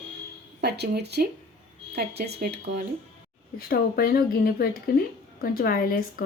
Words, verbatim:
పచ్చిమిర్చి కట్ చేసి పెట్టుకోవాలి. స్టవ్ పైన గిన్నె పెట్టుకుని కొంచెం ఆయిల్ వేసుకోవాలి.